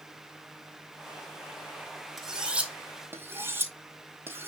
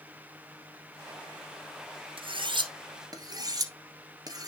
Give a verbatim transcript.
(no speech)